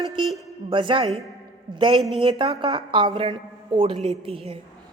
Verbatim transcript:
की बजाय दयनीयता का आवरण ओढ़ लेती है।